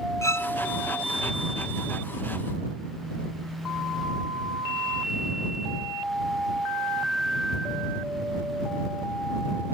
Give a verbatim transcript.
(no speech)